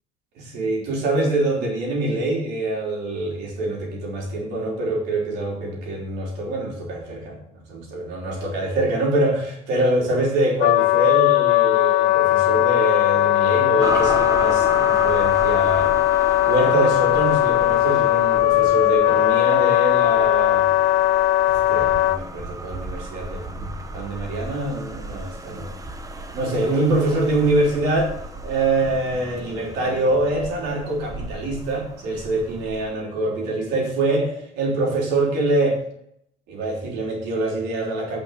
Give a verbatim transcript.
Sí, ¿tú sabes de dónde viene mi ley? Y, el- y esto no te quito más tiempo, ¿no? Pero creo que es algo que, que nos toca, bueno, nos toca de cerca, no, nos toca- no nos toca de cerca, ¿no? Pero, pero ¿sabes de cuál fue el, el profesor de, de mi ley o el que sí que más influencia? Huerta de Soto, no sé si le conoces, es un profesor de economía de la... Hostia, no me acuerdo cuál universidad, de Juan de Mariana, no, esta no. No sé, es un profesor de universidad eh, libertario, es anarcocapitalista, él se define anarcocapitalista y fue el profesor que le, iba a decir, le metió las ideas a la cabeza